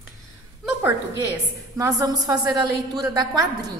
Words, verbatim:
No português, nós vamos fazer a leitura da quadrinha.